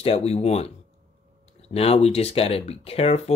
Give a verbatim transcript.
that we want. Now we just got to be careful